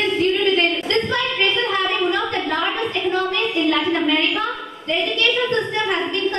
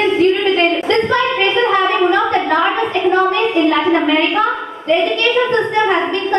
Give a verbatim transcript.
Due to their, despite Brazil having one of the largest economies in Latin America, the education system has been